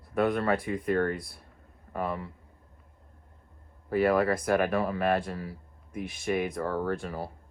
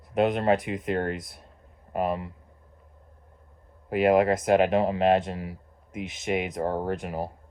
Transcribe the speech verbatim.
those are my two theories. Um, but yeah, like I said, I don't imagine these shades are original.